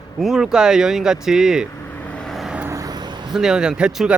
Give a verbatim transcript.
우물가의 연인같이 무슨 내용 그냥 대출 같은